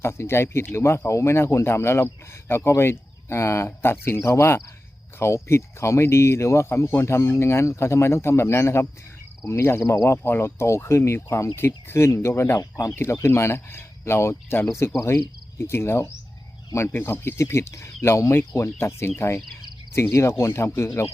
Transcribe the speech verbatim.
ตัดสินใจผิดหรือว่าเขาไม่น่าควรทำแล้วเราเราก็ไปอ่าตัดสินเขาว่าเขาผิดเขาไม่ดีหรือว่าเขาไม่ควรทำอย่างนั้นเขาทำไมต้องทำแบบนั้นนะครับผมนี่อยากจะบอกว่าพอเราโตขึ้นมีความคิดขึ้นยกระดับความคิดเราขึ้นมานะเราจะรู้สึกว่าเฮ้ยจริงๆแล้วมันเป็นความคิดที่ผิดเราไม่ควรตัดสินใครสิ่งที่เราควรทำคือเรา